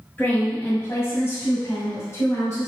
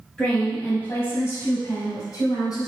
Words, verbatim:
Drain and place in a stew pan with two ounces